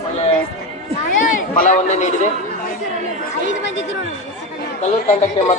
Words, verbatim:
ಫಲ ಒಂದು ನೀಡಿದೆ. ಕಲ್ಲೂರು ತಂಡಕ್ಕೆ